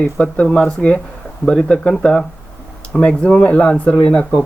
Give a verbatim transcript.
ಇಪ್ಪತ್ತು ಮಾರ್ಕ್ಸ್ಗೆ ಬರೀತಕ್ಕಂಥ ಮ್ಯಾಕ್ಸಿಮಮ್ ಎಲ್ಲ ಆನ್ಸರ್ಗಳು ಏನಾಗ್ತಾವೆ